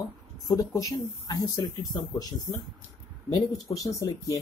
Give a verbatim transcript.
For the question, I have selected some questions ना, मैंने कुछ क्वेश्चन सेलेक्ट किए